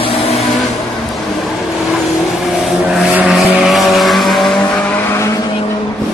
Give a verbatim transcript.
(no speech)